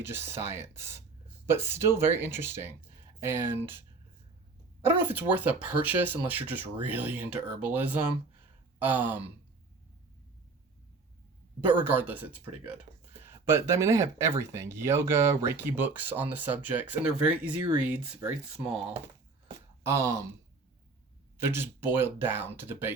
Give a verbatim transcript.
just science, but still very interesting. And I don't know if it's worth a purchase unless you're just really into herbalism. Um, but regardless, it's pretty good. But, I mean, they have everything. Yoga, Reiki books on the subjects. And they're very easy reads, very small. Um, they're just boiled down to the basics.